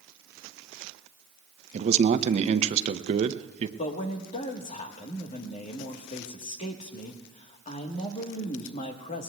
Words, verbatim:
It was not in the interest of good. If but when it does happen that a name or face escapes me, I never lose my presence.